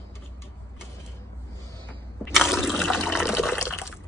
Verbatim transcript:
(no speech)